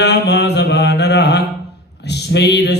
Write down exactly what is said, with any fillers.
मासवानरः अश्वैर